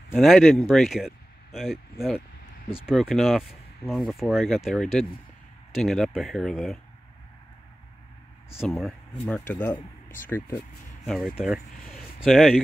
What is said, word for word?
And I didn't break it. I that was broken off long before I got there. I did ding it up a hair though. Somewhere. I marked it up. Scraped it. Oh, right there. So yeah, you